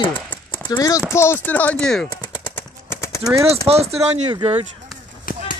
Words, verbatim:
Doritos posted on you. Doritos posted on you, Gurge.